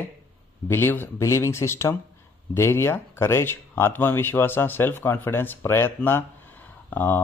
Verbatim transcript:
believe believing system, ಧೈರ್ಯ, courage, ಆತ್ಮವಿಶ್ವಾಸ, self confidence, ಪ್ರಯತ್ನ,